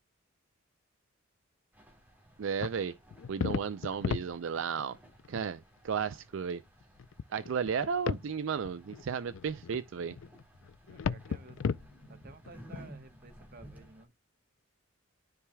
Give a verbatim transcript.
É, velho. We don't want zombies on the lawn. Cara, clássico, velho. Aquilo ali era o, mano, encerramento perfeito, velho. Até vontade de dar replay pra ver, né?